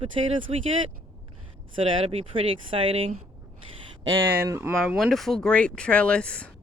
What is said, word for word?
potatoes we get. So that'll be pretty exciting. And my wonderful grape trellis